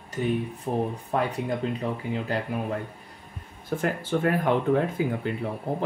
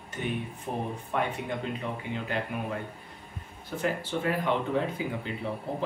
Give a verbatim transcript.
three, four, five fingerprint lock in your Tecno mobile. So friend, so friend, how to add fingerprint lock? Open